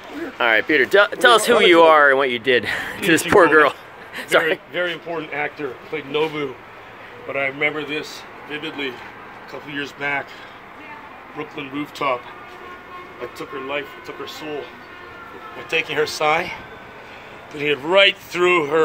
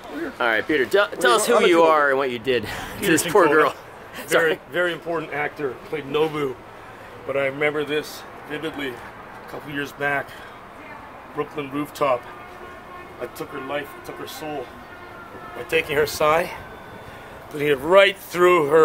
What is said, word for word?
All right, Peter, tell, tell us who you are and what you did to this poor girl. Very, very important actor, played Nobu. But I remember this vividly a couple years back. Brooklyn rooftop. I took her life, I took her soul. By taking her sigh, putting it right through her